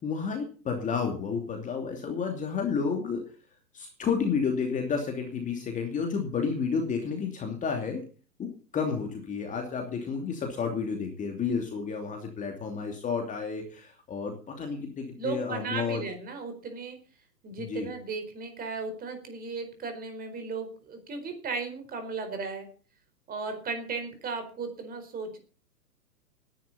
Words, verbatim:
वहाँ एक बदलाव हुआ, वो बदलाव ऐसा हुआ जहाँ लोग स छोटी वीडियो देख रहे हैं दस सेकंड की, बीस सेकंड की और जो बड़ी वीडियो देखने की क्षमता है, वो कम हो चुकी है। आज आप देखेंगे कि सब शॉर्ट वीडियो देखते हैं, रील्स हो गया, वहाँ से प्लेटफ़ॉर्म आए, शॉर्ट आए और पता नहीं कितने-कितने लोग अ, बना भी रहे हैं मॉड्स। ना उतने, जी, जितना देखने का है उतना क्रिएट करने में भी लोग, क्योंकि टाइम कम लग रहा है और कंटेंट का आपको उतना सोच